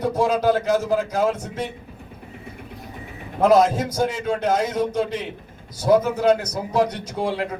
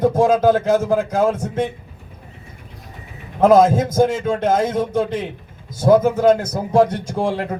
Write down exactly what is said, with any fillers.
పోరాటాలు కాదు మనకు కావాల్సింది, మనం అహింస అనేటువంటి ఆయుధంతో స్వాతంత్రాన్ని సంపాదించుకోవాలనేటువంటి